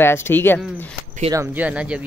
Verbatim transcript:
ठीक है। फिर हम जो है ना जब